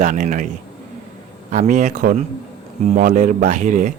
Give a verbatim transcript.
জানেনই। আমি এখন মলের বাহিরে